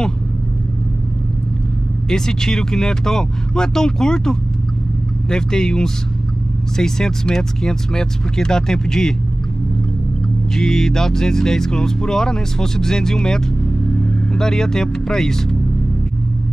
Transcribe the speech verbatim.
Esse tiro que não é tão, não é tão curto, deve ter uns seiscentos metros, quinhentos metros, porque dá tempo de de dar duzentos e dez quilômetros por hora, né? Se fosse duzentos e um metros, não daria tempo para isso.